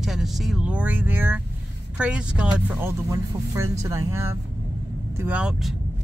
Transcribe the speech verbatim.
Tennessee. Lori there. Praise God for all the wonderful friends that I have throughout